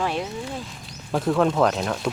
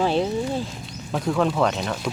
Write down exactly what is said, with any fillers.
หน่อยเอ้ยมันคือคนพอดเนาะ